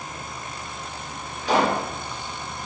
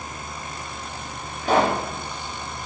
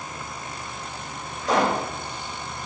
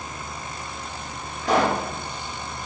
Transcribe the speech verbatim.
(no speech)